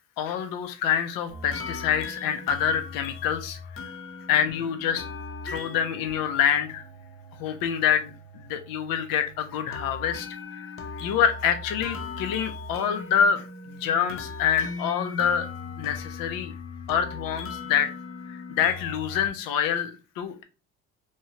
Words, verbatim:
all those kinds of pesticides and other chemicals, and you just throw them in your land hoping that, that you will get a good harvest. You are actually killing all the germs and all the necessary earthworms that that loosen soil to